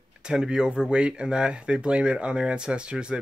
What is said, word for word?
tend to be overweight, and that they blame it on their ancestors that